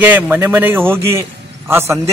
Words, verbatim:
ಮನೆ ಮನೆಗೆ ಹೋಗಿ ಆ ಸಂದೇಶ